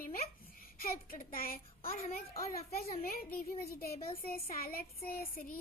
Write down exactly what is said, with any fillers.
में हेल्प करता है। और हमें और रफेज हमें लीफी वेजिटेबल से, सैलेड से, सीरियल